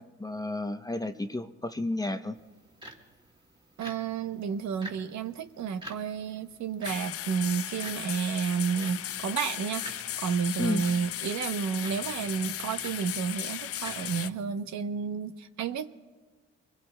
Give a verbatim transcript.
ờ, hay là chỉ, kiểu, coi phim nhạc thôi? Ờ, bình thường thì em thích là coi phim rạp, ừm, phim mà, ừm, có bạn nha. Còn bình thường Ừm. ý là nếu mà coi phim bình thường thì em thích coi ở nhà hơn trên anh biết